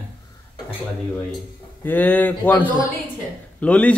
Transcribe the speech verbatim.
આટલા જેવી હોય એ કોણ છે? લોલી છે. લોલી